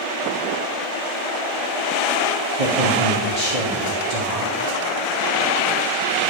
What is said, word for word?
But when we return to die,